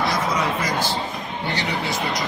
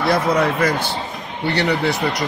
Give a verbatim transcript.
Διάφορα events που γίνονται στο εξωτερικό.